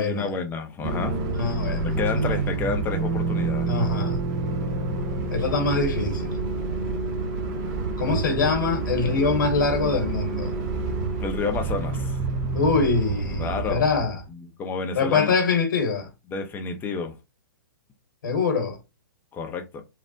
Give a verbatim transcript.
Una buena, ajá. Ah, bueno. Me quedan tres, me quedan tres oportunidades. Ajá. Esta está más difícil. ¿Cómo se llama el río más largo del mundo? El río Amazonas. Uy, claro. Era. Como Venezuela. Respuesta definitiva. Definitivo. ¿Seguro? Correcto.